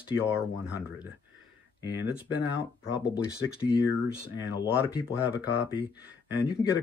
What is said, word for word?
T R one hundred. And it's been out probably sixty years, and a lot of people have a copy, and you can get a